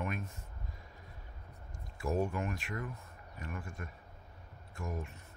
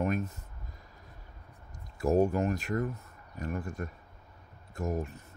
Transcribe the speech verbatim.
Going, gold going through, and look at the gold.